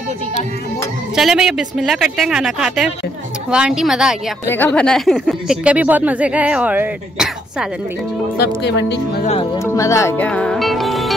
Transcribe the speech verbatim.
चले भैया बिस्मिल्लाह करते हैं, खाना खाते हैं। वाह आंटी मजा आ गया, का बना है टिक्का भी बहुत मजे का है और सालन भी, सबके मंडी मजा आ गया मजा आ गया।